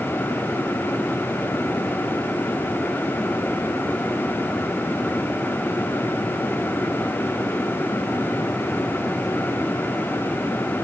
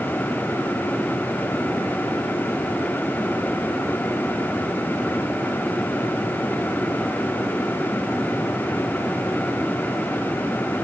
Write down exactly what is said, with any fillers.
(no speech)